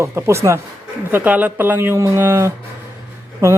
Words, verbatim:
Tapos na. Nakakalat pa lang yung mga mga